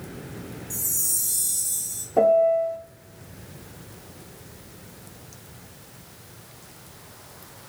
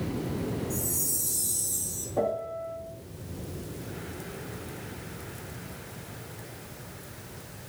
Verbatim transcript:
(no speech)